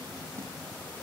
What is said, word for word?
(no speech)